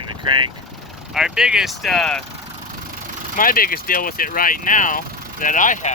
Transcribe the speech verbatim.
the crank. Our biggest, uh, my biggest deal with it right now that I have